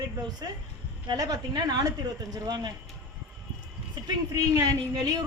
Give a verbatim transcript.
Blouse விலை பார்த்தீங்கன்னா நானூற்றி இருபத்தஞ்சு ரூபாங்க. ஷிப்பிங் ஃப்ரீங்க. நீங்கள் வெளியூர்